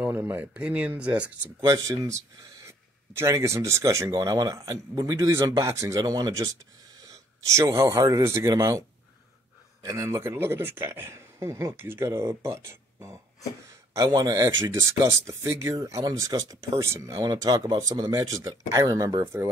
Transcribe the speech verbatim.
in my opinions, asking some questions, trying to get some discussion going. I want to, when we do these unboxings, I don't want to just show how hard it is to get them out, and then look at look at this guy. Oh, look, he's got a butt. Oh. I want to actually discuss the figure. I want to discuss the person. I want to talk about some of the matches that I remember, if they're like